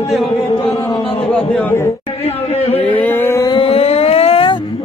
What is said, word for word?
हो गए, चार रन दे बाद हो गए।